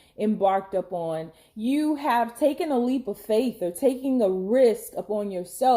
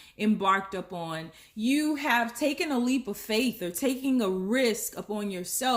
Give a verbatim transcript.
embarked upon. You have taken a leap of faith or taking a risk upon yourself